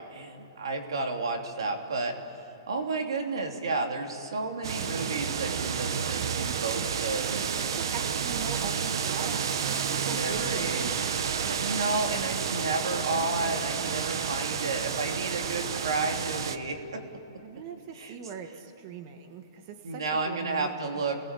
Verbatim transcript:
And I've got to watch that, but oh my goodness, yeah, there's so many movies that just seem so good. You know, and it's never on. I can never find it if I need a good crime movie. I'm gonna have to see where it's streaming because it's such now a I'm gonna have to look